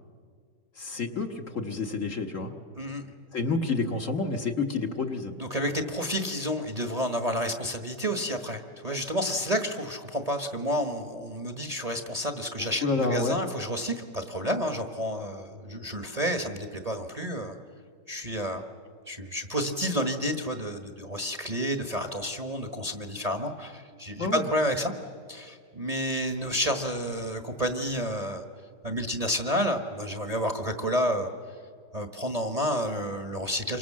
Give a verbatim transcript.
C'est eux qui produisaient ces déchets, tu vois? Mmh. C'est nous qui les consommons, mais c'est eux qui les produisent. Donc avec les profits qu'ils ont, ils devraient en avoir la responsabilité aussi après. Tu vois? Justement, c'est c'est là que je trouve je comprends pas parce que moi, on on me dit que je suis responsable de ce que Ouh j'achète là au là, ouais. magasin, il faut que je recycle, pas de problème, hein, j'en prends, heu, je je le fais et ça me déplaît pas non plus, heu, je suis, heu, je suis je suis positif dans l'idée, tu vois, de de de recycler, de faire attention, de consommer différemment. J'ai Ouais, j'ai pas de ouais. problème avec ça. Mais nos chères, heu, compagnies, heu, multinationales, bah, j'aimerais bien voir Coca-Cola, heu heu, prendre en main, heu, le recyclage